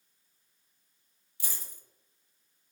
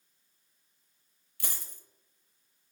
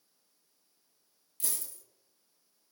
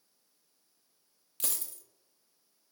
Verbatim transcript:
(no speech)